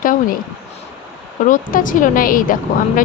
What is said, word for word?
একটাও নেই, রোদটা ছিল না। এই দেখো আমরা